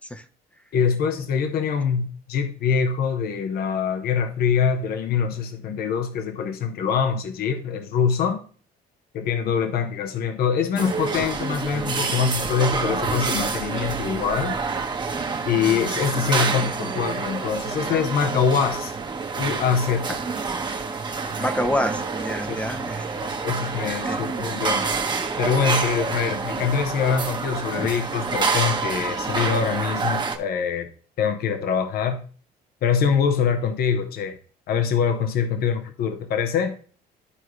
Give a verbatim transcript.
Sí. Y después este, yo tenía un Jeep viejo de la Guerra Fría del año mil novecientos setenta y dos, que es de colección, que lo amo, ese Jeep, es ruso, que tiene doble tanque de gasolina, todo. Es menos potente, más lento, un poco más potente, pero se hace el mantenimiento igual. Y este sí era cuatro por cuatro, entonces este es marca U A Z, U A Z. Marca U A Z, ya, ya. Eso es me, muy bueno. Pero bueno, querido Jair, me encantaría seguir hablando contigo sobre vehículos, pero tengo que salir ahora mismo, eh, tengo que ir a trabajar. Pero ha sido un gusto hablar contigo, che. A ver si vuelvo a conseguir contigo en un futuro, ¿te parece?